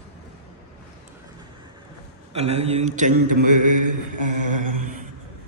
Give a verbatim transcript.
ở đâyយើងចេញទៅមើល